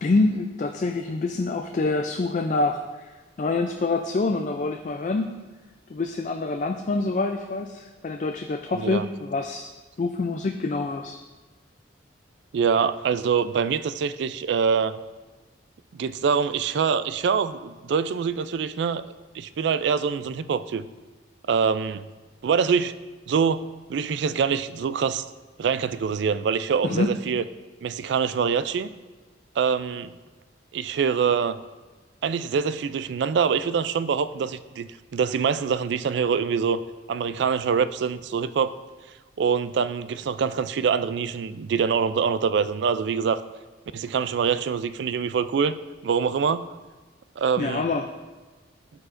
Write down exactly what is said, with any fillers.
bin tatsächlich ein bisschen auf der Suche nach neuer Inspiration und da wollte ich mal hören. Du bist ein anderer Landsmann, soweit ich weiß. Eine deutsche Kartoffel. Ja. Was du für Musik genau hörst. Ja, also bei mir tatsächlich äh, geht es darum, ich höre ich hör auch deutsche Musik natürlich, ne? Ich bin halt eher so ein, so ein Hip-Hop-Typ. Ähm, wobei das würde ich, so würde ich mich jetzt gar nicht so krass reinkategorisieren, weil ich höre auch sehr, sehr Mhm. viel mexikanisch Mariachi. Ähm, ich höre eigentlich sehr, sehr viel durcheinander, aber ich würde dann schon behaupten, dass ich die, dass die meisten Sachen, die ich dann höre, irgendwie so amerikanischer Rap sind, so Hip-Hop. Und dann gibt es noch ganz, ganz viele andere Nischen, die dann auch noch, auch noch dabei sind. Ne? Also wie gesagt, mexikanische Mariachi-Musik finde ich irgendwie voll cool, warum auch immer. Ja, Ähm, Hammer.